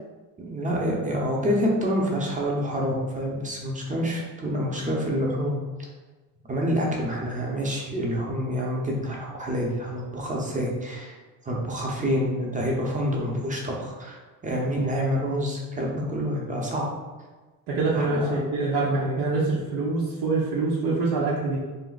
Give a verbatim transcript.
لا ي- ي- هو كده كده التونة مفيهاش حلال وحرام، فاهم؟ بس المشكلة مش في التونة، المشكلة في اللحوم. كمان الأكل، ما احنا ماشي اللحوم يا عم جبنا لحوم حلال، هنطبخها ازاي؟ هنطبخها فين؟ ده هيبقى فندق مفيهوش طبخ. آه، مين هيعمل رز؟ الكلام ده كله هيبقى صعب. انت كده فاهم يا احنا شيء، كده هرمي، احنا كده هنصرف فلوس فوق الفلوس فوق الفلوس على الاكل دي.